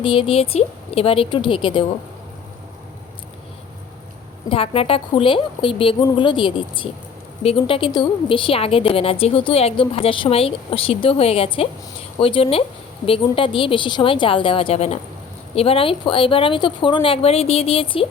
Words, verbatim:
দিয়ে দিয়েছি। এবার একটু ঢেকে দেব। ঢাকনাটা খুলে ওই বেগুনগুলো দিয়ে দিচ্ছি। বেগুনটা কিন্তু বেশি আগে দেবে না, যেহেতু একদম ভাজার সময় সিদ্ধ হয়ে গেছে, ওই জন্যে বেগুনটা দিয়ে বেশি সময় জাল দেওয়া যাবে না। এবার আমি এবার আমি তো ফোড়ন একবারেই দিয়ে দিয়েছি।